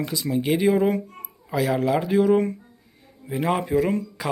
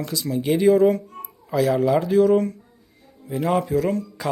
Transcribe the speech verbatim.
kısma geliyorum. Ayarlar diyorum. Ve ne yapıyorum?